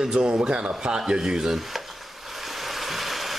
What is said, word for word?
Depends on what kind of pot you're using.